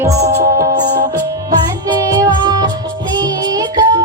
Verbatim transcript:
Oh